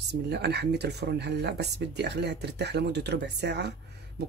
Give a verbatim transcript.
بسم الله. انا حميت الفرن هلا، بس بدي اخليها ترتاح لمده ربع ساعه.